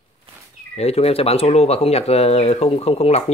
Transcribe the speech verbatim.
Đấy, chúng em sẽ bán solo và không nhặt không không không lọc.